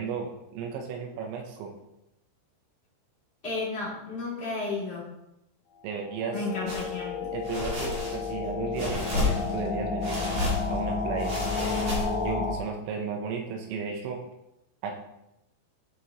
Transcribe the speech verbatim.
No, ¿nunca has venido para México? Eh, no, nunca he ido. Me Deberías, encantaría ir. el primer, o sea, si algún día vienes a México, deberías venir a una playa. Yo creo que son las playas más bonitas y de hecho,